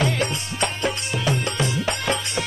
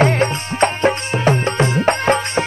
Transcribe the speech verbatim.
(no speech)